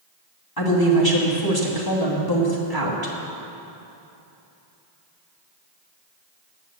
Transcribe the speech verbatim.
I believe I shall be forced to call them both out.